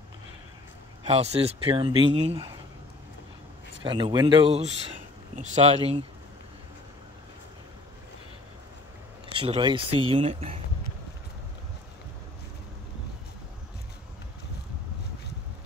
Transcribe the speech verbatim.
House is pier and beam. It's got new windows, new siding. Got your little A C unit.